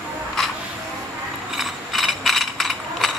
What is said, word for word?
(no speech)